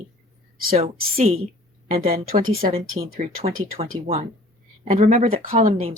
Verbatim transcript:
So C, and then twenty seventeen through twenty twenty-one. And remember that column names